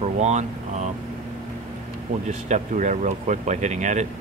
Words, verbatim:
For one, uh, we'll just step through that real quick by hitting edit.